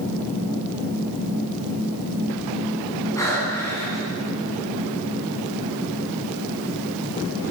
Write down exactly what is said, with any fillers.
(no speech)